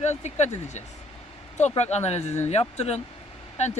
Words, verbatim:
Biraz dikkat edeceğiz. Toprak analizini yaptırın.